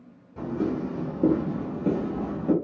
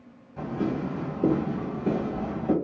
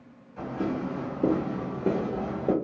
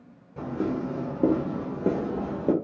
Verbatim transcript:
(no speech)